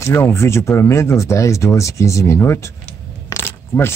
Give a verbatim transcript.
Se tiver um vídeo pelo menos uns dez, doze, quinze minutos, como é que